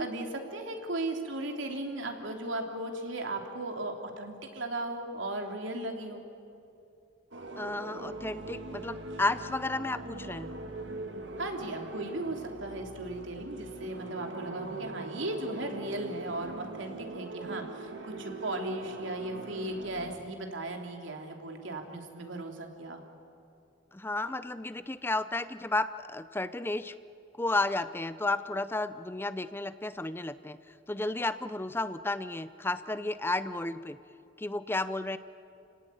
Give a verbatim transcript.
दे सकते हैं कोई स्टोरी टेलिंग आप जो अप्रोच है आपको ऑथेंटिक लगा हो और रियल लगी हो? ऑथेंटिक मतलब एड्स वगैरह में आप पूछ रहे हैं? हाँ जी, अब कोई भी हो सकता है स्टोरी टेलिंग जिससे मतलब आपको लगा हो कि हाँ, ये जो है रियल है और ऑथेंटिक है कि हाँ, कुछ पॉलिश या ये फेक या ऐसे ही बताया नहीं गया है बोल के आपने उसमें भरोसा किया हो। हाँ, मतलब ये देखिए क्या होता है कि जब आप अ, सर्टेन एज को आ जाते हैं, तो आप थोड़ा-सा दुनिया देखने लगते हैं, समझने लगते हैं। तो जल्दी आपको भरोसा होता नहीं है, ख़ासकर ये एड वर्ल्ड पे कि वो क्या बोल रहे हैं।